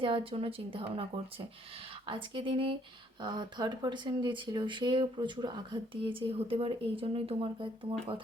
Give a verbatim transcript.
যাওয়ার জন্য চিন্তাভাবনা করছে। আজকে দিনে থার্ড পার্সন যে ছিল সেও প্রচুর আঘাত দিয়েছে, হতে পারে এই জন্যই তোমার কাছে তোমার কথা